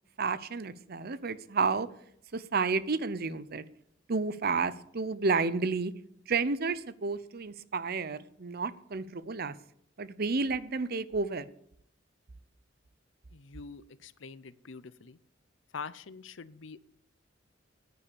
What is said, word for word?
fashion itself, it's how society consumes it. Too fast, too blindly. Trends are supposed to inspire, not control us, but we let them take over. You explained it beautifully. Fashion should be